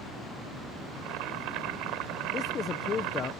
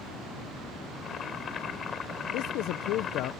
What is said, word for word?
This was approved up.